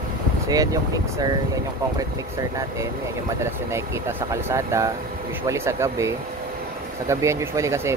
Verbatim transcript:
So yan yung mixer, yan yung concrete mixer natin. Yan yung madalas na nakikita sa kalsada, usually sa gabi. Sa gabi yan usually kasi